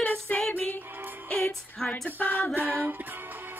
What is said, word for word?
to save me. It's hard to follow.